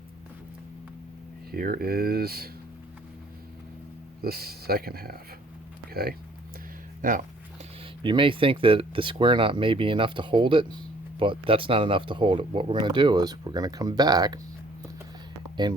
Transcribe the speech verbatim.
Here is the second half. Okay. Now, you may think that the square knot may be enough to hold it, but that's not enough to hold it. What we're going to do is we're going to come back